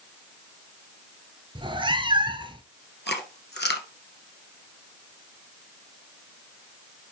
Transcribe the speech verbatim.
(no speech)